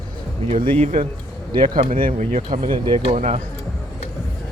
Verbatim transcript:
When you're leaving, they're coming in. When you're coming in, they're going out.